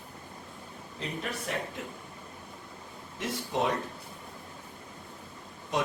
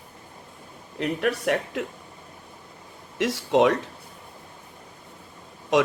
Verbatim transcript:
intersect is called